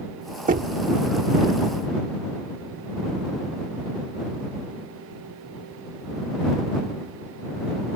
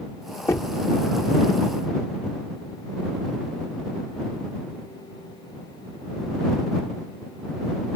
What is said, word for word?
(no speech)